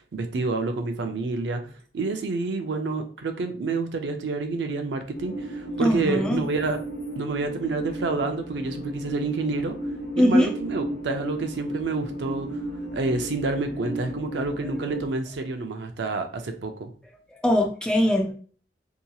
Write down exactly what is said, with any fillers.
investigo, hablo con mi familia y decidí, bueno, creo que me gustaría estudiar ingeniería en marketing porque no Ujú. voy a, no me voy a terminar defraudando porque yo siempre quise ser ingeniero y el marketing Ujú. me gusta, es algo que siempre me gustó eh, sin darme cuenta, es como que algo que nunca le tomé en serio nomás hasta hace poco. Ok,